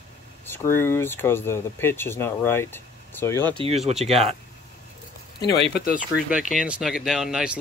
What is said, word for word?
screws because the, the pitch is not right. So you'll have to use what you got. Anyway, you put those screws back in, snug it down nicely.